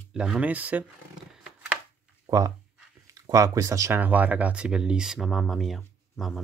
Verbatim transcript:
le hanno messe. Qua, qua questa scena qua, ragazzi, bellissima, mamma mia, mamma mia.